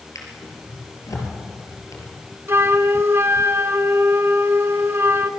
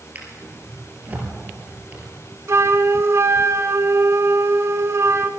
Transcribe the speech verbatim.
(no speech)